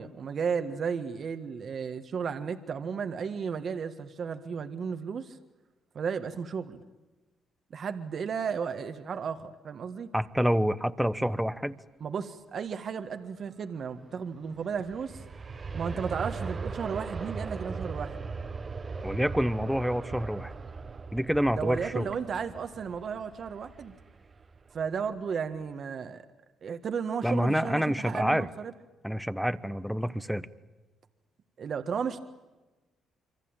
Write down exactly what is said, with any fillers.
ومجال زي ال- آه، الشغل على النت عموما، اي مجال يا اسطى هتشتغل فيه وهتجيب منه فلوس فده يبقى اسمه شغل، لحد الى و- اشعار اخر، فاهم قصدي؟ حتى لو حتى لو شهر واحد. ما بص، اي حاجه بتقدم فيها خدمه وبتاخد مقابلها فلوس، ما هو انت ما تعرفش انت بتقول شهر واحد، مين قال لك انه شهر واحد؟ وليكن الموضوع هيقعد شهر واحد، دي كده ما لو يعتبرش وليكن لو شغل. انت عارف اصلا الموضوع هيقعد شهر واحد، فده برضو يعني ما اعتبر ان هو لا، شغل ما في الشهر انا انا عشان مش هبقى تحقق منه عارف. اقصى ربح. انا مش هبقى عارف، انا بضرب لك مثال. لو طالما مش